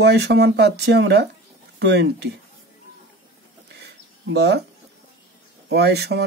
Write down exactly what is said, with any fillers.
y সমান পাচ্ছি আমরা টোয়েন্টি বা y সমান